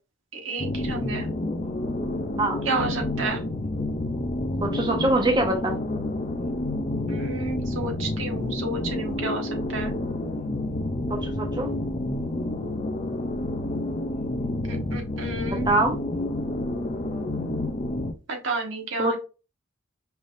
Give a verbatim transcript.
एक ही रंग है। हाँ। क्या हो सकता है? सोचो सोचो, मुझे क्या पता। हम्म, सोचती हूँ सोच रही हूँ क्या हो सकता है। सोचो सोचो, हम्म, हम्म, हम्म, बताओ। पता नहीं क्या। सोच